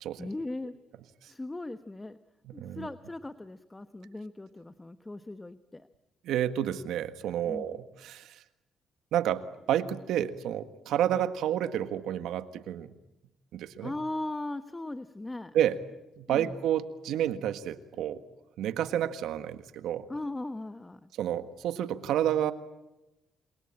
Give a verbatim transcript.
挑戦している感じです。すごいですね。つら辛かったですか？その勉強というか、その教習所行って。えっとですね、その、うん。なんかバイクって、その体が倒れてる方向に曲がっていくんですよね。ああ、そうですね。で、バイクうん。を地面に対してこう寝かせなくちゃなんないんですけど、ああ、はいはいはい。その、そうすると体が